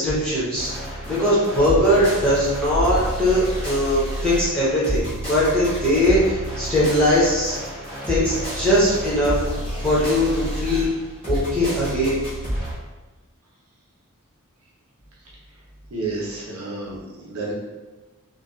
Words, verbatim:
exceptions, because burger does not uh, fix everything, but they stabilize things just enough for you to feel okay again. Yes, um, that